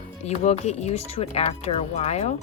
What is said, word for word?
You will get used to it after a while.